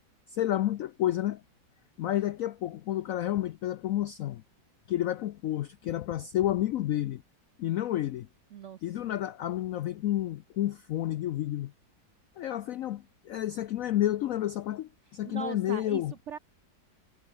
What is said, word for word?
sei lá, muita coisa, né? Mas daqui a pouco, quando o cara realmente pede a promoção, que ele vai pro posto, que era para ser o amigo dele, e não ele. E do Nossa. nada a menina vem com, com um fone de ouvido. Aí ela fez, não, é, isso aqui não é meu, tu lembra dessa parte? Isso aqui não é Nossa, isso meu. pra